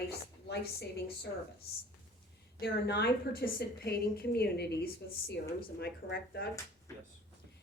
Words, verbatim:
life-saving service. There are nine participating communities with serums. Am I correct, Doug? Yes.